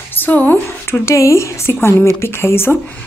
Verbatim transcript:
So today sikuwa nimepika hizo,